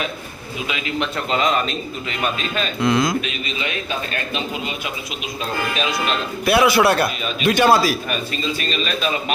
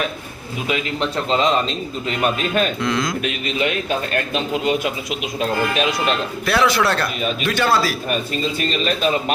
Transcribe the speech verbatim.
দুটোই ডিম বাচ্চা করা রানিং দুটোই মাদি হ্যাঁ এটা যদি লই তাহলে একদম পড়বে হচ্ছে আপনার চোদ্দশো টাকা তেরোশো টাকা তেরোশো টাকা দুইটা মাদি হ্যাঁ সিঙ্গেল সিঙ্গেল লই তাহলে